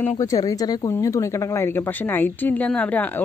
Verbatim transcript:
നമുക്ക് ചെറിയ ചെറിയ കുഞ്ഞു തുണിക്കടകളായിരിക്കും. പക്ഷെ നൈറ്റി ഇല്ലെന്ന് അവർ